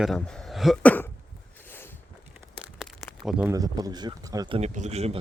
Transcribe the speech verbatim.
Podobne do podgrzybka, ale to nie podgrzybek.